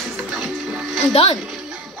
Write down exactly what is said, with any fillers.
I'm done.